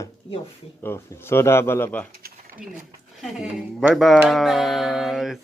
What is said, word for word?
Yoffi. Yoffi. So da bala ba. Bye bye. Bye bye.